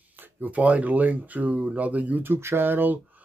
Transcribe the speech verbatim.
You'll find a link to another YouTube channel